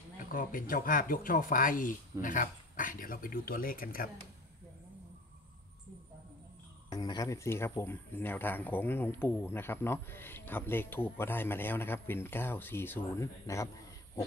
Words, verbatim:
แล้วก็เป็นเจ้าภาพยกช่อฟ้าอีกนะครับอ่ะเดี๋ยวเราไปดูตัวเลขกันครับนะครับเอฟซีครับผมแนวทางของหลวงปู่นะครับเนาะครับเลขทูปก็ได้มาแล้วนะครับเป็นเก้าสี่ศูนย์นะครับห